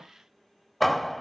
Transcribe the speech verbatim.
(no speech)